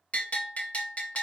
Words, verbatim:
(no speech)